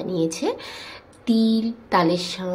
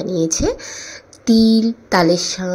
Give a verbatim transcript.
নিয়েছে তিল, তালের শাঁস,